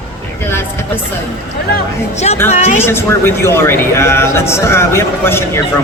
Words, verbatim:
The last episode. Now, since we're with you already, uh, let's. Uh, we have a question here from